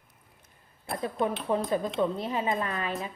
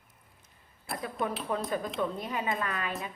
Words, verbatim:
เราจะคนๆส่วนผสมนี้ให้ละลายนะคะ